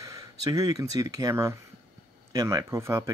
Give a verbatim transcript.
So here you can see the camera in my profile picture.